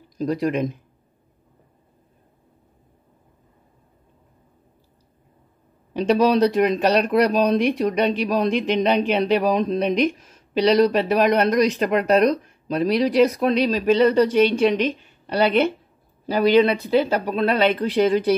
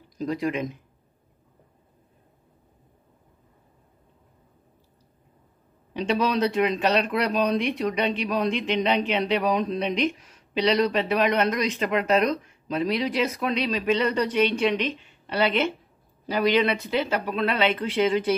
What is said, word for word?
ఇంకో చూడండి, ఎంత బాగుందో చూడండి. కలర్ కూడా బాగుంది, చూడడానికి బాగుంది, తినడానికి అంతే బాగుంటుందండి. పిల్లలు పెద్దవాళ్ళు అందరూ ఇష్టపడతారు. మరి మీరు చేసుకోండి, మీ పిల్లలతో చేయించండి. అలాగే నా వీడియో నచ్చితే తప్పకుండా లైక్ షేర్ చేయండి.